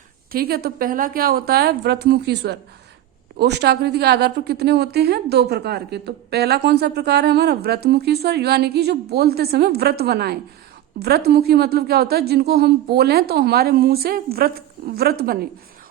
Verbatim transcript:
ठीक है, तो पहला क्या होता है, व्रतमुखी स्वर। ओष्ठाकृति के आधार पर कितने होते हैं, दो प्रकार के। तो पहला कौन सा प्रकार है हमारा, व्रतमुखी स्वर, यानी कि जो बोलते समय व्रत बनाए। व्रतमुखी मतलब क्या होता है, जिनको हम बोलें तो हमारे मुंह से व्रत व्रत बने।